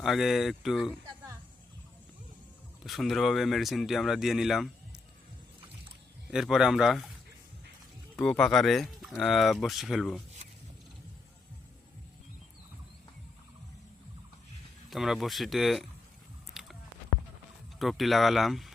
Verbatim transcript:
আগে একটু সুন্দরভাবে মেডিসিনটি আমরা দিয়ে নিলাম। এরপরে আমরা টোপ আকারে বসে ফেলব। তো আমরা বড়শিতে টোপটি লাগালাম।